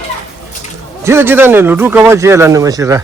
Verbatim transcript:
Jida jida ne ludu kawai ce lan ne mashira.